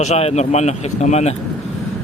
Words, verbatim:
Вважаю нормально, як на мене.